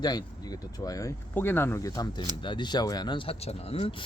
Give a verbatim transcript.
굉장히 이것도 좋아요. 포개 나누기 담됩니다. 니샤오야는 사천 원.